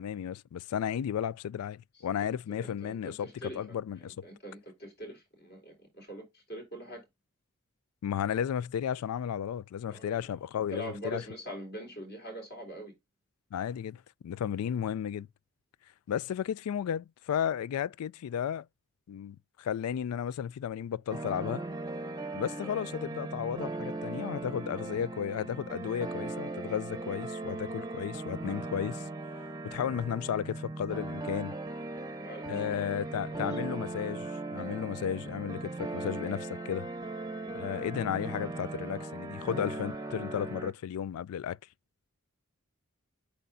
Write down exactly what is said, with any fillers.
امامي مثلا، بس انا عادي بلعب صدر عالي وانا عارف مية في انت المية ان انت اصابتي كانت بتختلف اكبر من انت اصابتك. انت بتفترف ما- يعني ما شاء الله بتفترف كل حاجة. ما انا لازم افتري عشان اعمل عضلات، لازم افتري اه عشان ابقى قوي، لازم وبتلعب افتري بار عشان. سميث على البنش ودي حاجة صعبة قوي. عادي جدا، ده تمرين مهم جدا. بس فكتفي مجهد، فجهاد كتفي ده م، خلاني ان انا مثلا في تمارين بطلت العبها. بس خلاص هتبدأ تعوضها بحاجات تانية، وهتاخد أغذية كويسة، هتاخد أدوية كويسة، وهتتغذى كويس، وهتاكل كويس، وهتنام كويس، وتحاول ما تنامش على كتفك قدر الإمكان. مع الجيم آه اه. تع- تعمل له مساج، اعمل له مساج، اعمل لكتفك مساج بنفسك كده. آه ادهن عليه الحاجات بتاعت الريلاكسنج دي، خد الفنترين ثلاث مرات في اليوم قبل الأكل.